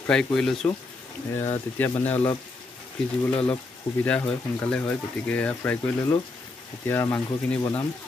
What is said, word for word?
fry কৰি লৈছোঁ তেতিয়া মানে অলপ সিজিবলৈ অলপ সুবিধা হয় সোনকালে হয় গতিকে ফ্ৰাই কৰি ল'লোঁ এতিয়া মাংসখিনি বনাম